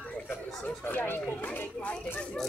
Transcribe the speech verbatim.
E aí, como